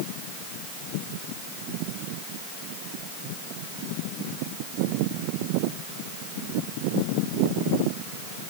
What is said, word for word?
(no speech)